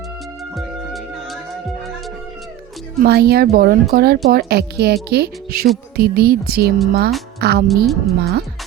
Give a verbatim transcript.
মাইয়ার বরণ করার পর একে একে সুপ্তিদি, জেম্মা, আমি, মা